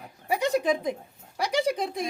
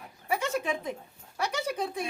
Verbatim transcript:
कशी करते कशी करते